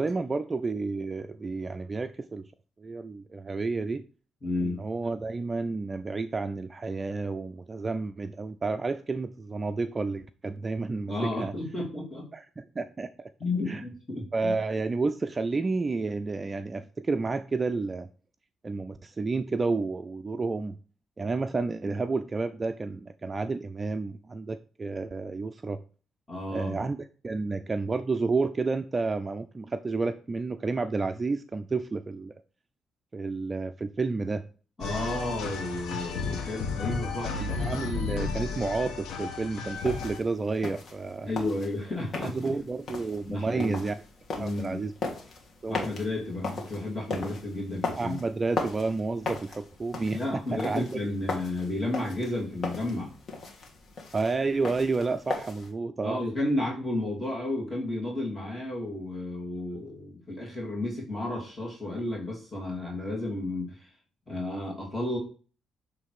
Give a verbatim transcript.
دايما برضه بي بي يعني بيعكس الشخصية الإرهابية دي، إن إمم. هو دايمًا بعيد عن الحياة ومتزمت أوي، أنت عارف كلمة الزنادقة اللي كانت دايمًا آه. ماسكها فيعني بُص خلّيني ن يعني أفتكر معاك كده ال الممثلين كده و ودورهم، يعني أنا مثلًا الإرهاب والكباب ده كان كان عادل إمام، عندك يسرا، آآ آه. عندك كان كان برضه ظهور كده أنت ما ممكن ما خدتش بالك منه، كريم عبد العزيز كان طفل في ال في ال في الفيلم ده. آه و وكان أيوه كان صح. عامل كان اسمه عاطف في الفيلم، كان طفل كده صغير، ف أيوه، أيوه. كان ظهور برضه مميز يعني كريم عبد إمم. العزيز أحمد راتب، أنا كنت باحب أحمد راتب جدًا في الفيلم ده. أحمد راتب آه، الموظف الحكومي لأ، أحمد راتب عندك كان بيلمّع جِزم في المجمّع. أيوه، أيوه، لأ صح مضبوط آه، آه. وكان عاجبه الموضوع أوي وكان بيناضل معاه و وفي الآخر مسك معاه رشّاش وقال لك بس أنا أنا لازم آآ أطل